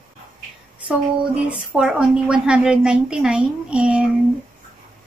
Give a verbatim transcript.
So this for only one hundred ninety-nine, and